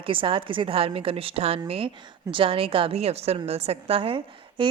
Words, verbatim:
के साथ किसी धार्मिक अनुष्ठान में जाने का भी अवसर मिल सकता है।